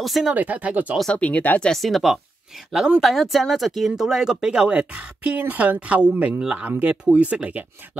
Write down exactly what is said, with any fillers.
首先我哋睇睇個左手邊嘅第一隻先啦噃。嗱，咁第一隻咧就見到咧一個比較誒偏向透明藍嘅配色嚟嘅。